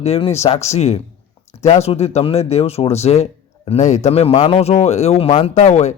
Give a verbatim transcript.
દેવની સાક્ષી ત્યાં સુધી તમને દેવ છોડશે નહીં. તમે માનો છો એવું માનતા હોય